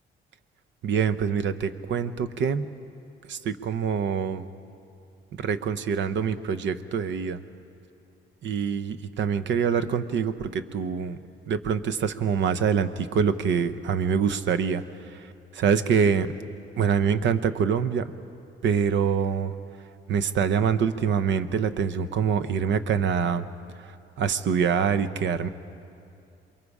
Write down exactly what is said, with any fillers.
Bien, pues mira, te cuento que estoy como reconsiderando mi proyecto de vida. Y, y también quería hablar contigo porque tú de pronto estás como más adelantico de lo que a mí me gustaría. Sabes que, bueno, a mí me encanta Colombia, pero me está llamando últimamente la atención como irme a Canadá a estudiar y quedar,